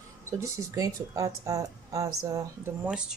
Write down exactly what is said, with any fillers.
So this is going to act uh, as uh, the moisture.